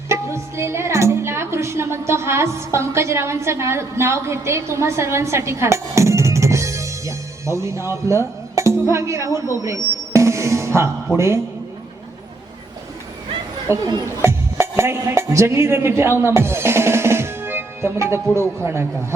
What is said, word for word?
रुसलेल्या राधेला कृष्ण म्हणतो हास. पंकजरावांचं नाव नाव घेते तुम्हा सर्वांसाठी खास. या माऊली नाव आपलं शुभांगी राहुल बोबडे. हा पुढे जंगली रमी पे आवना त्यामध्ये पुढे उखाणा का.